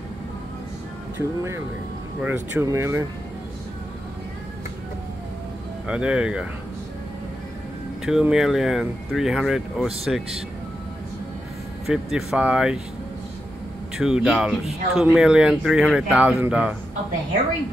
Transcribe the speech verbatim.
Two million. What is two million? Oh, there you go. Two million three hundred oh six fifty-five two dollars. Two million three hundred thousand dollars. Of the herring